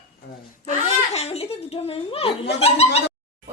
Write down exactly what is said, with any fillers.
হ্যাঁ বলবে ফ্যামিলিতে দুটো মেম্বার